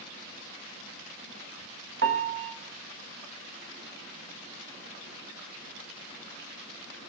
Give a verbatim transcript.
(no speech)